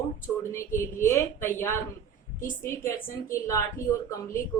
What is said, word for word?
छोड़ने के लिए तैयार हूँ। तीसरी कैप्शन की लाठी और कमली को